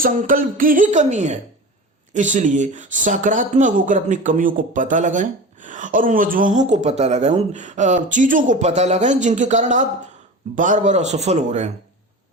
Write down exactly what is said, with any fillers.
संकल्प की ही कमी है। इसलिए सकारात्मक होकर अपनी कमियों को पता लगाएं और उन वजहों को पता लगाएं, उन चीजों को पता लगाएं जिनके कारण आप बार बार असफल हो रहे हैं।